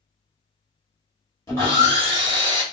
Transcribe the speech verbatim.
(no speech)